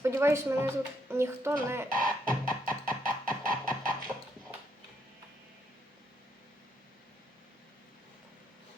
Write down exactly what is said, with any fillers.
Сподіваюсь, мене тут ніхто не...